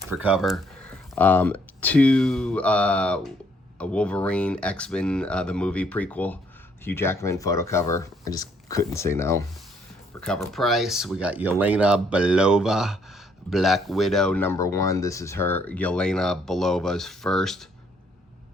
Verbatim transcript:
for cover. Um, two, uh, Wolverine, X-Men, uh, the movie prequel, Hugh Jackman photo cover. I just couldn't say no. For cover price, we got Yelena Belova, Black Widow number one. This is her, Yelena Belova's first